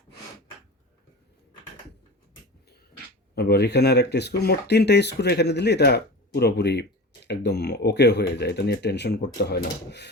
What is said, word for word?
আবার এখানে আর একটা স্ক্রু, মোট তিনটা স্ক্রু এখানে দিলে এটা পুরোপুরি একদম ওকে হয়ে যায়, এটা নিয়ে টেনশন করতে হয় না।